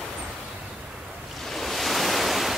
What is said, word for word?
(no speech)